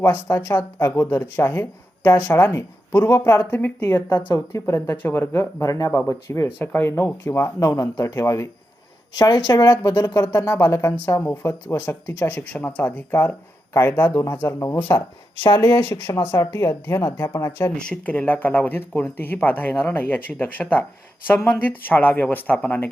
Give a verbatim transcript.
वाजताच्या अगोदरची आहे त्या शाळांनी पूर्व प्राथमिक ती इयत्ता चौथी पर्यंतचे वर्ग भरण्याबाबतची वेळ सकाळी नऊ किंवा नऊ नंतर ठेवावी. शाळेच्या वेळात बदल करताना बालकांचा मोफत व सक्तीच्या शिक्षणाचा अधिकार कायदा दोन हजार नऊ नुसार शालेय शिक्षणासाठी अध्ययन अध्यापनाच्या निश्चित केलेल्या कालावधीत कोणतीही बाधा येणार नाही याची दक्षता संबंधित शाळा व्यवस्थापनाने